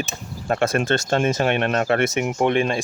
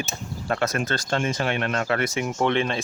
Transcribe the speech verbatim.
Naka-center stand din siya ngayon na naka-racing pulley na